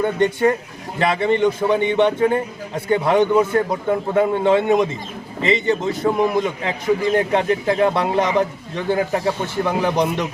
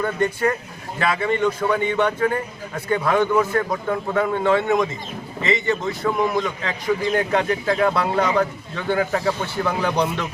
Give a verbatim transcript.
আপনারা দেখছে যে আগামী লোকসভা নির্বাচনে আজকে ভারতবর্ষে বর্তমান প্রধানমন্ত্রী নরেন্দ্র মোদী এই যে বৈষম্যমূলক একশো দিনের কাজের টাকা বাংলা আবাস যোজনার টাকা পশ্চিমবাংলা বন্ধ